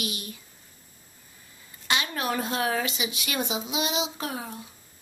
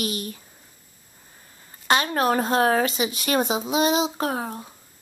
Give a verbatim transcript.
I've known her since she was a little girl.